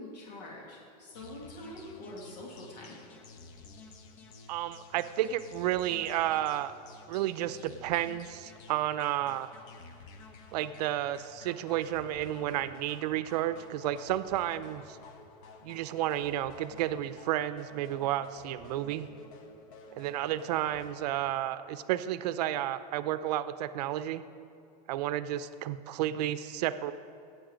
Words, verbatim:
Charge solo time or social time? Um, I think it really, uh, really just depends on uh, like the situation I'm in when I need to recharge. Because like sometimes you just want to, you know, get together with friends, maybe go out and see a movie. And then other times, uh, especially because I uh, I work a lot with technology, I want to just completely separate